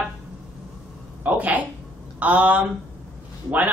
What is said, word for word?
Okay. Um, why not?